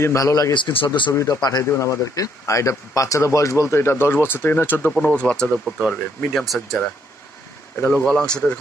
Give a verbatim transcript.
ভালো লাগে স্ক্রিনশট দিয়ে ছবিটা পাঠিয়ে দিবেন আমাদেরকে। আর এটা বাচ্চাদের বয়স বলতে এটা দশ বছর থেকে না চোদ্দ পনেরো বছর বাচ্চাদের পড়তে পারবে, মিডিয়াম সাইজ যারা। এটা হলো গলা অংশটা